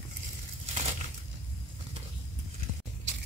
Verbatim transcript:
(no speech)